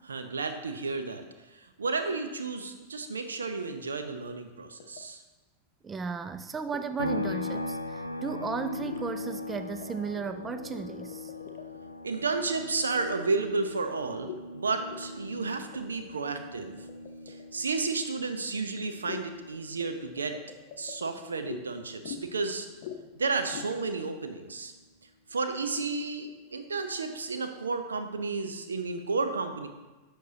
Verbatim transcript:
Uh, glad to hear that. Whatever you choose, just make sure you enjoy the learning process. Yeah, so what about internships? Do all three courses get the similar opportunities? Internships are available for all, but you have to be proactive. C S E students usually find it easier to get software internships because there are so many openings. For E C, internships in a core companies in, in core company